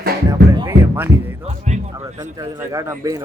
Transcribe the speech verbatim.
અને આપણે કહીએ માની જાય તો આપણે ત્રણ ચાર જણા ગાડામાં બેહીને